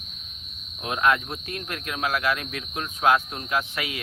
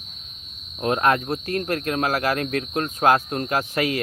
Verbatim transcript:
और आज वो तीन परिक्रमा लगा रहे हैं, बिल्कुल स्वास्थ्य उनका सही है।